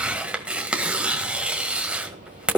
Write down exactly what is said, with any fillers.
(no speech)